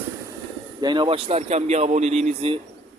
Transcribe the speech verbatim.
Yayına başlarken bir aboneliğinizi